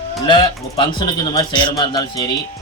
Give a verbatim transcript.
இல்லை உங்கள் ஃபங்க்ஷனுக்கு இந்த மாதிரி செய்கிற மாதிரி இருந்தாலும் சரி,